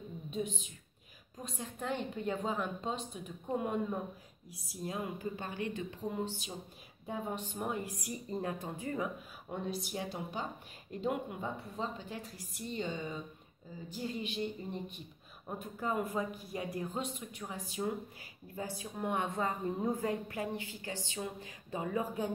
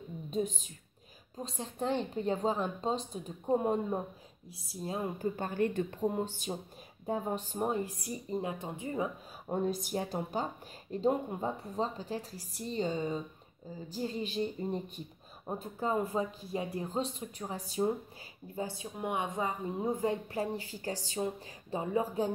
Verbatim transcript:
dessus. Pour certains, il peut y avoir un poste de commandement ici. Hein, on peut parler de promotion, d'avancement ici inattendu. Hein, on ne s'y attend pas. Et donc, on va pouvoir peut-être ici euh, euh, diriger une équipe. En tout cas, on voit qu'il y a des restructurations. Il va sûrement avoir une nouvelle planification dans l'organisation